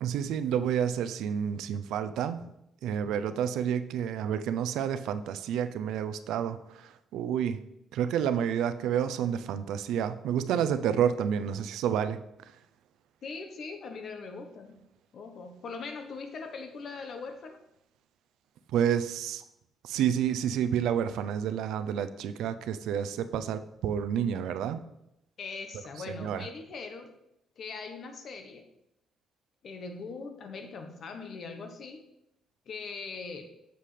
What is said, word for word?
Sí, sí, lo voy a hacer sin, sin falta. Eh, a ver, otra serie que, a ver, que no sea de fantasía, que me haya gustado. Uy, creo que la mayoría que veo son de fantasía. Me gustan las de terror también, no sé si eso vale. Sí, sí, a mí también me gusta. Ojo. Por lo menos, ¿tuviste la película de La huérfana? Pues sí, sí, sí, sí, vi La huérfana, es de la, de la chica que se hace pasar por niña, ¿verdad? Bueno, Esa, bueno, me señora. dijeron que hay una serie, eh, The Good American Family, algo así, que